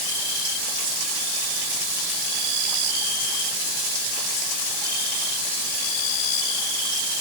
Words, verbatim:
(no speech)